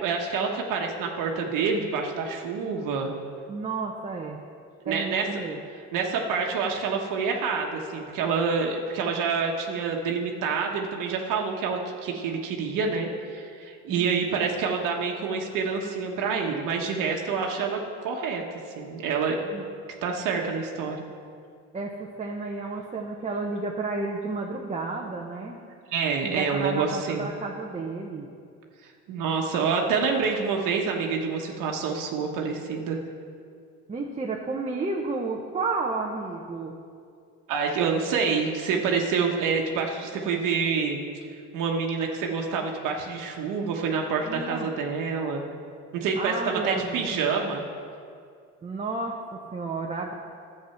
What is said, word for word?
Eu acho que ela que aparece na porta dele, debaixo da chuva. Nossa, é. Né? Nessa, nessa parte eu acho que ela foi errada, assim, porque ela, porque ela já tinha delimitado, ele também já falou que, ela, que, que ele queria, né? E aí parece que ela dá meio que uma esperancinha pra ele, mas de resto eu acho ela correta, assim. Ela que tá certa na história. Essa cena aí é uma cena que ela liga pra ele de madrugada, né? É, é um negócio assim. Da casa dele. Nossa, eu até lembrei de uma vez, amiga, de uma situação sua parecida. Mentira, comigo? Qual, amigo? Ai, eu não sei. Você apareceu é, debaixo de... Você foi ver uma menina que você gostava debaixo de chuva, foi na porta da casa dela. Não sei, parece que tava até de pijama. Nossa Senhora.